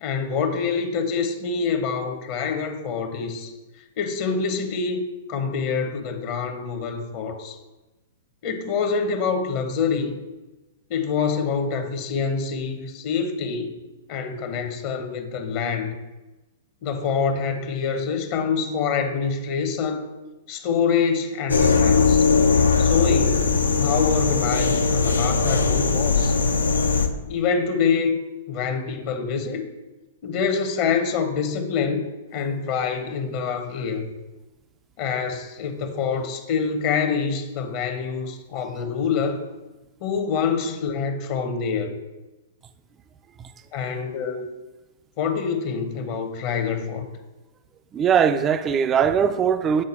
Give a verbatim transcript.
And what really touches me about Raigad Fort is its simplicity compared to the grand Mughal forts. It wasn't about luxury, it was about efficiency, safety, and connection with the land. The fort had clear systems for administration, storage, and defense, showing how organized the Malacca group was. Even today, when people visit, there's a sense of discipline and pride in the air, as if the fort still carries the values of the ruler who once led from there. And uh, what do you think about Raigad Fort? Yeah, exactly. Raigad Fort